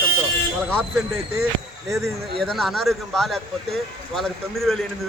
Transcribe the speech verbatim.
వాళ్ళకి ఆబ్సెంట్ అయితే లేదు ఏదైనా అనారోగ్యం బాగాలేకపోతే వాళ్ళకి తొమ్మిది వేలు ఎనిమిది